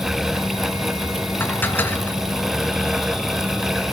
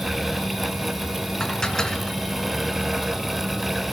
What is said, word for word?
(no speech)